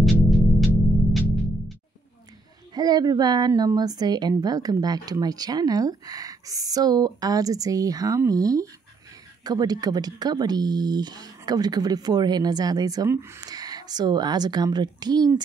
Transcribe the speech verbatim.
Hello everyone, नमस्ते end welcome back to my channel. सो आज चाहिँ हामी कबड्डी कबड्डी कबड्डी कबड्डी कबड्डी फोर हेर्न जाँदैछौँ। सो आजको हाम्रो टिम